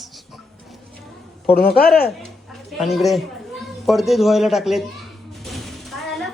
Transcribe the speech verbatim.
फोडू नका रे. आणि इकडे पडदे धुवायला टाकलेत.